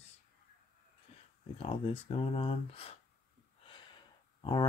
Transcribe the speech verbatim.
Like all this going on. All right.